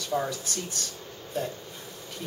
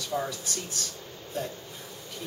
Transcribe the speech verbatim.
as far as the seats that